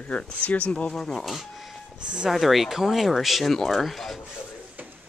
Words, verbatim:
Here at Sears and Boulevard Mall. This is either a Kone or a Schindler.